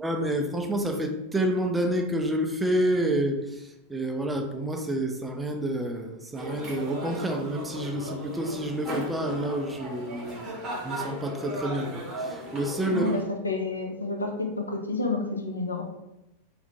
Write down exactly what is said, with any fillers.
Ah, mais franchement, ça fait tellement d'années que je le fais. Et, et voilà, pour moi, c'est, ça n'a rien de, ça a rien de. Au contraire, même si je, c'est plutôt si je le fais pas, là où je ne me sens pas très très bien, quoi. Le seul. Ouais, ça fait ça fait partie de ton quotidien, donc c'est suffisant.